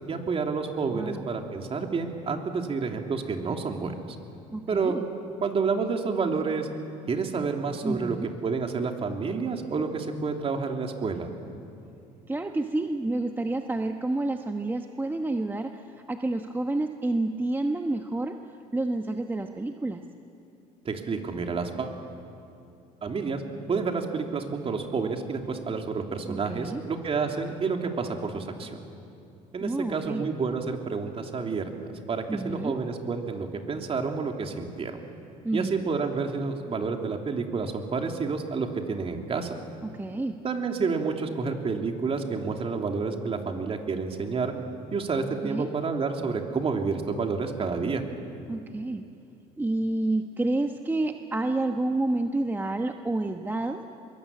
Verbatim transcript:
y apoyar a los jóvenes para pensar bien antes de seguir ejemplos que no son buenos. Ok. Pero cuando hablamos de estos valores, ¿quieres saber más sobre lo que Ujú. pueden hacer las familias o lo que se puede trabajar en la escuela? Claro que sí, me gustaría saber cómo las familias pueden ayudar a que los jóvenes entiendan mejor los mensajes de las películas. Te explico, mira, las fa- familias pueden ver las películas junto a los jóvenes y después hablar sobre los Ok. personajes, lo que hacen y lo que pasa por sus acciones. En este Oh, ok. caso es muy bueno hacer preguntas abiertas para que así los Ujú, jóvenes cuenten lo que pensaron o lo que sintieron. Y así ujú, podrán ver si los valores de la película son parecidos a los que tienen en casa. ok. También sirve mucho escoger películas que muestran los valores que la familia quiere enseñar y usar este tiempo Ok. para hablar sobre cómo vivir estos valores cada día. Ok. ¿Y crees que hay algún momento ideal o edad